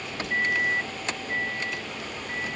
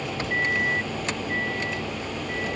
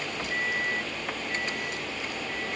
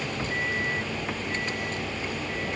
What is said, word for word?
(no speech)